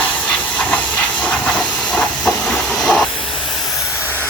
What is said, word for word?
(no speech)